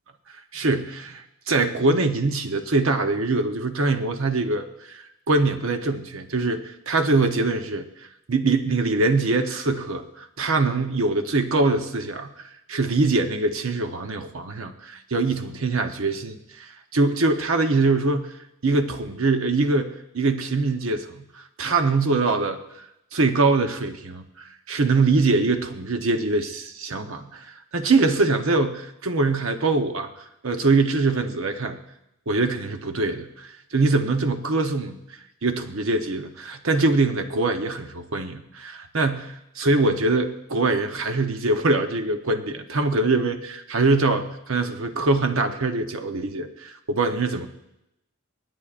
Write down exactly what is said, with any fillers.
是在国内引起的最大的一个热度，就是张艺谋他这个观点不太正确，就是他最后的结论是李李那个李连杰刺客，他能有的最高的思想是理解那个秦始皇那个皇上要一统天下决心，就就他的意思就是说，一个统治一个一个平民阶层，他能做到的最高的水平是能理解一个统治阶级的想法。那这个思想在中国人看来，包括我啊，呃，作为一个知识分子来看，我觉得肯定是不对的。就你怎么能这么歌颂一个统治阶级呢？但这部电影在国外也很受欢迎。那所以我觉得国外人还是理解不了这个观点，他们可能认为还是照刚才所说科幻大片这个角度理解。我不知道您是怎么